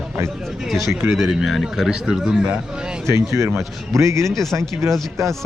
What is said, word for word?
Ay, teşekkür ederim yani. Karıştırdın da. Thank you very much. Buraya gelince sanki birazcık daha